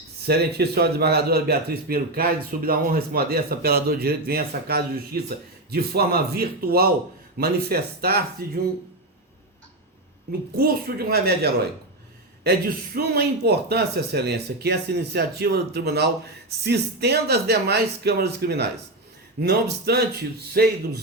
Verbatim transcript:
Excelentíssimo senhora desembargadora Beatriz Pinheiro Caires, sob da honra esse modesto apelador de direito vem a essa Casa de Justiça de forma virtual manifestar-se de um, no curso de um remédio heróico. É de suma importância, excelência, que essa iniciativa do tribunal se estenda às demais câmaras criminais. Não obstante, sei dos